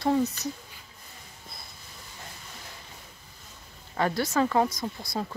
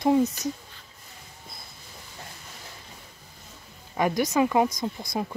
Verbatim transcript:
Ici à deux cinquante cent pour cent